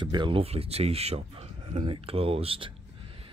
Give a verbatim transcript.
to be a lovely tea shop and it closed.